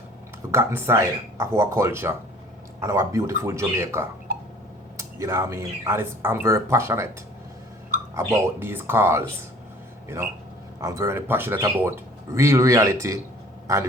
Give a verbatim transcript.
forgotten side of our culture and our beautiful Jamaica. You know what I mean? And it's, I'm very passionate about these calls. You know, I'm very passionate about real reality and